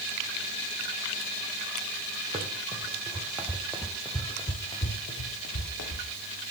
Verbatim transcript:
(no speech)